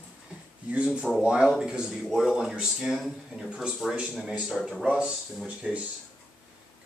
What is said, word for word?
You use them for a while because of the oil on your skin and your perspiration. They may start to rust, in which case